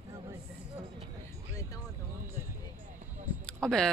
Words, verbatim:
Vabbè,